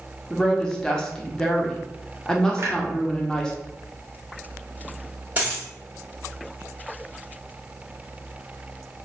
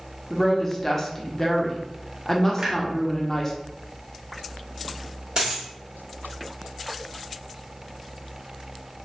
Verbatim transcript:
The road is dusty, very. I must not ruin a nice...